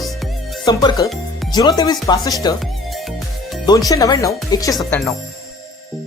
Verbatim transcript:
संपर्क झिरो तेवीस बासष्ट दोनशे नव्याण्णव एकशे सत्त्याण्णव.